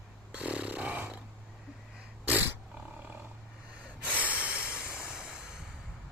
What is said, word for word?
(no speech)